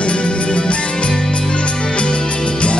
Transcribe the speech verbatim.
(no speech)